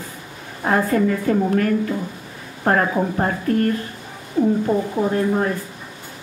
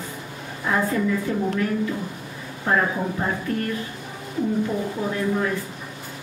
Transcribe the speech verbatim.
hacen este momento para compartir un poco de nuestro